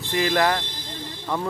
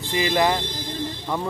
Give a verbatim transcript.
Sila,